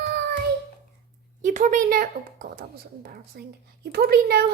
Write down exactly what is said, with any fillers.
Hi! You probably know... Oh, God, that was embarrassing. You probably know